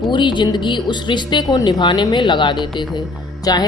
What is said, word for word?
पूरी जिंदगी उस रिश्ते को निभाने में लगा देते थे, चाहे